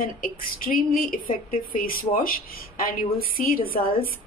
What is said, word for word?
An extremely effective face wash and you will see results